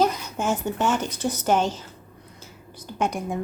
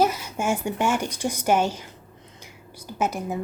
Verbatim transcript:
Yeah, there's the bed. It's just a just a bed in the